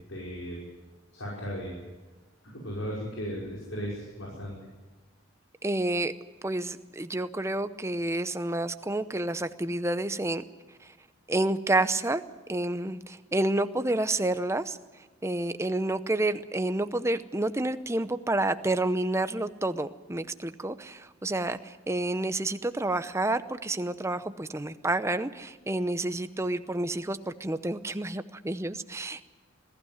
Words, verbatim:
te saca de, pues ahora sí que del estrés bastante? Eh, pues yo creo que es más como que las actividades en en casa, em, el no poder hacerlas, eh, el no querer, eh, no poder, no tener tiempo para terminarlo todo, ¿me explico? O sea, eh, necesito trabajar porque si no trabajo, pues no me pagan. Eh, necesito ir por mis hijos porque no tengo quien vaya por ellos.